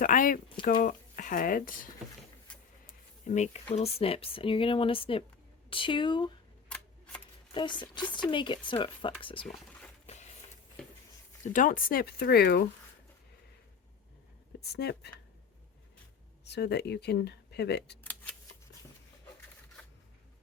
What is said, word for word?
So I go ahead and make little snips, and you're going to want to snip two this just to make it so it flexes more. So don't snip through, but snip so that you can pivot.